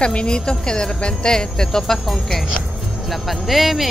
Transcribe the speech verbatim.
caminitos que de repente te topas con que la pandemia